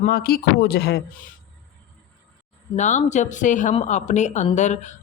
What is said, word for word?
माँ की खोज है। नाम जप से हम अपने अंदर